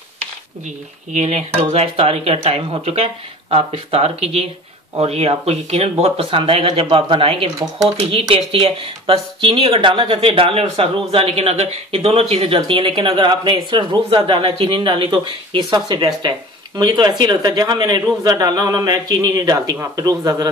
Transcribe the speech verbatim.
जी ये लें, रोज़ा इफ्तारी का टाइम हो चुका है, आप इफ्तार कीजिए और ये आपको यकीनन बहुत पसंद आएगा जब आप बनाएंगे। बहुत ही टेस्टी है। बस चीनी अगर डालना चाहते हैं डाल लें और साथ रूह अफ़ज़ा, लेकिन अगर ये दोनों चीज़ें जलती हैं, लेकिन अगर आपने सिर्फ रूह अफ़ज़ा डालना है, चीनी नहीं डाली, तो ये सबसे बेस्ट है। मुझे तो ऐसे ही लगता है जहाँ मैंने रूह अफ़ज़ा डालना हो ना, मैं चीनी नहीं डालती वहाँ पे, रूह अफ़ज़ा